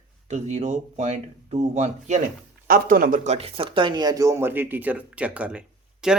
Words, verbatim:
तो zero point two one, ये लें अब तो नंबर कट सकता ही नहीं है, जो मर्जी टीचर चेक कर ले।